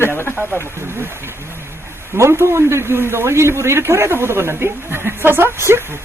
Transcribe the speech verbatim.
몸통 흔들기 운동을 일부러 이렇게 해도 못 하겠는데? 서서? 씩?